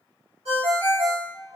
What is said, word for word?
(no speech)